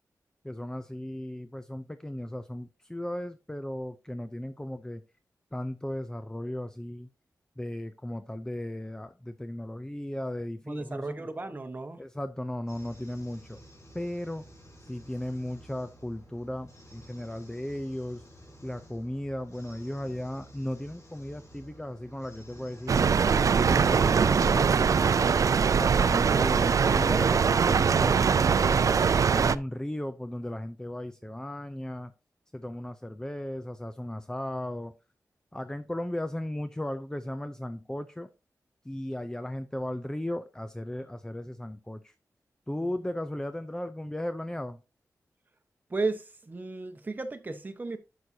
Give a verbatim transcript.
que son así, pues son pequeñas, o sea, son ciudades, pero que no tienen como que tanto desarrollo así de como tal de, ah, de tecnología, de O edificios, desarrollo son, urbano, ¿no? exacto, no, no, no tienen mucho, pero sí tienen mucha cultura en general de ellos, la comida, bueno, ellos allá no tienen comidas típicas así con las que te puedo decir, un río por donde la gente va y se baña, se toma una cerveza, se hace un asado. Acá en Colombia hacen mucho algo que se llama el sancocho y allá la gente va al río a hacer, e- a hacer ese sancocho. ¿Tú de casualidad tendrás algún viaje planeado? Pues mm, fíjate que sí con mi